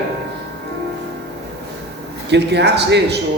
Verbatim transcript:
Que el que hace eso